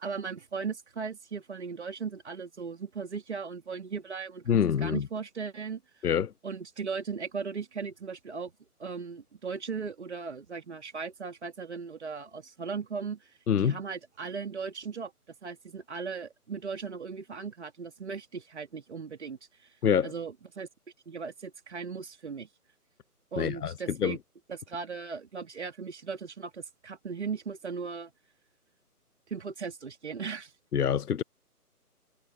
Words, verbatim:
Aber in meinem Freundeskreis, hier vor allem in Deutschland, sind alle so super sicher und wollen hier bleiben und können sich das gar nicht Mhm. vorstellen. Ja. Und die Leute in Ecuador, die ich kenne, die zum Beispiel auch ähm, Deutsche oder, sag ich mal, Schweizer, Schweizerinnen oder aus Holland kommen, die Mhm. haben halt alle einen deutschen Job. Das heißt, die sind alle mit Deutschland auch irgendwie verankert und das möchte ich halt nicht unbedingt. Ja. Also, was heißt möchte ich nicht, aber ist jetzt kein Muss für mich. Naja, Und es gibt ja. deswegen ist das gerade, glaube ich, eher für mich läuft das schon auf das Cutten hin. Ich muss da nur den Prozess durchgehen. Ja, es gibt